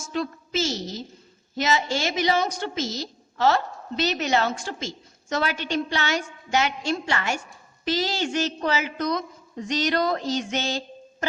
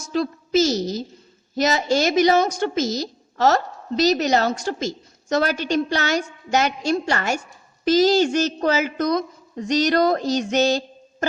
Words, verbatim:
to P, here A belongs to P or B belongs to P. So what it implies? That implies P is equal to zero is a